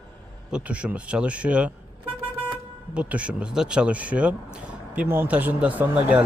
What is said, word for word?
Bu tuşumuz çalışıyor. Bu tuşumuz da çalışıyor. Bir montajın da sonuna geldik.